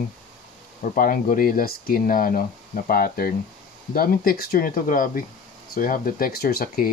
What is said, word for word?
or parang gorilla skin na ano, na pattern. Daming texture nito, grabe. So you have the texture sa cave.